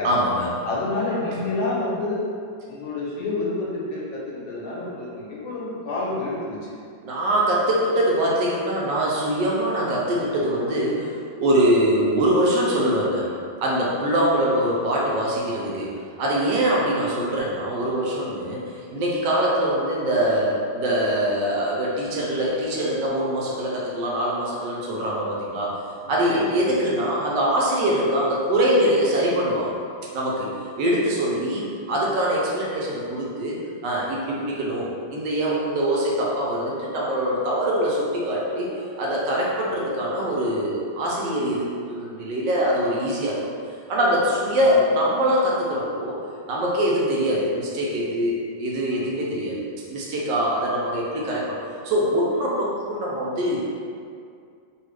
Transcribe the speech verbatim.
ஆமாங்க. அதனால நீங்களா வந்து உங்களுடைய சுய விருப்பத்தின் பேரில் கத்துக்கிட்டதுனால, உங்களுக்கு எவ்வளவு காலம் எடுத்துக்குச்சு? நான் கத்துக்கிட்டது பார்த்தீங்கன்னா, நான் சுயமா நான் கத்துக்கிட்டது வந்து ஒரு 1 வருஷம்னு சொல்லுவேங்க. அந்த புல்லாங்குழல் ஒரு பாட்டு வாசிக்கிறதுக்கு. அது ஏன் அப்படி நான் சொல்றேன்னா, ஒரு வருஷம்னு, இன்னைக்கு காலத்தில வந்து இந்த இந்த டீச்சர்ல டீச்சர் இருந்தா மூணு மாசத்துல கத்துக்கலாம், நாலு மாசத்துலன்னு சொல்றாங்க பார்த்தீங்களா? அது எதுக்குன்னா, அந்த ஆசிரியர் இருந்தா அந்த குறை நிறைய சரி பண்ணுவாங்க. நமக்கு எடுத்து சொல்லி, அதுக்கான எக்ஸ்ப்ளனேஷன் குடுத்து, அ இப்படி பிடிக்கணும். இந்த எம் இந்த ஓசை தப்பா வருதுன்ட்டு நம்மளோட தவறுகள சுட்டிக்காட்டி, அத கரெக்ட் பண்றதுக்கான ஒரு ஆசிரியர் இருக்கும் நிலையில அது ஒரு ஈஸியா இருக்கும். ஆனா, அந்த சுய நம்மளா கத்துக்கிறப்போ, நமக்கே எதுவும் தெரியாது. மிஸ்டேக் எது, எது எதுவுமே தெரியாது. மிஸ்டேக்கா? அத நமக்கு எப்படி கரெக்ட் பண்ணணும்? ஸோ ஒண்ணொண்ணுக்கும் நம்ம வந்து